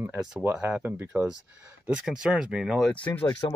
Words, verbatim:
as to what happened, because this concerns me. You know, it seems like somebody